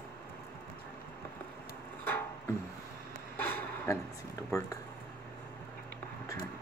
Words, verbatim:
And it seemed to work.